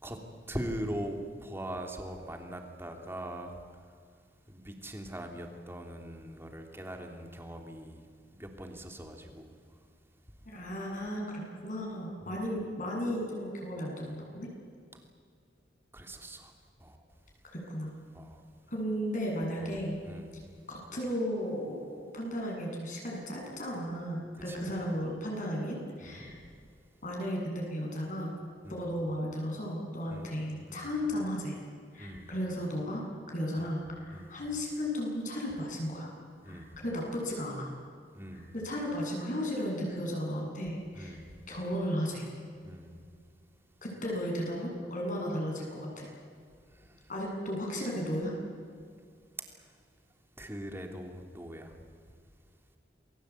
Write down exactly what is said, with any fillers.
겉으로 보아서 만났다가 미친 사람이었던 거를 깨달은 경험이 몇 번 있었어가지고. 아, 그랬구나. 많이 많이 좀 경험이 안 좋았나 보네. 그랬었어. 어. 그랬구나. 어. 근데 만약에 응. 겉으로 판단하기엔 좀 시간이 짧잖아. 그래서 그 사람으로 판단하기엔. 만약에 근데 그 여자가 너가 응. 너무 마음에 들어서 너한테 차 한잔 하재. 응. 그래서 너가 그 여자랑 한 시간 정도 차를 마신 거야. 응. 근데 나쁘지가 않아. 응. 근데 차를 마시고 헤어지려는데 그 여자가 너한테 응. 결혼을 하재. 응. 그때 너의 대답은 얼마나 달라질 것 같아? 아직도 확실하게 노야? 그래도 노야.